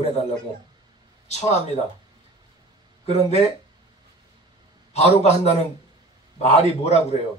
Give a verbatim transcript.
보내달라고 청합니다. 그런데 바로가 한다는 말이 뭐라고 그래요?